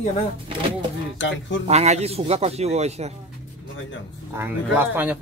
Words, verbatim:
Ang aja suka kau sih gua sih. Ang kelas tanya